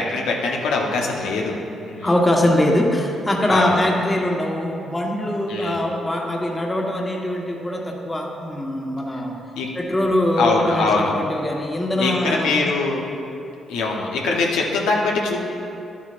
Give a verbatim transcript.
Factory పెట్టడానికి కూడా అవకాశం లేదు. అవకాశం లేదు. అక్కడ ఫ్యాక్టరీలు ఉండవు. బండ్లు అవి నడవటం అనేటువంటివి కూడా తక్కువ. మన పెట్రోల్ కానీ ఇంధనం ఇక్కడ మీరు ఇక్కడ మీరు చెప్తున్న దాన్ని బట్టి చూ